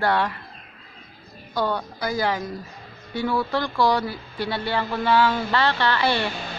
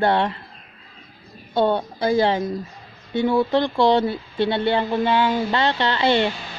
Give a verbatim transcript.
Da, o, ayan, pinutol ko, tinalian ko ng baka, eh,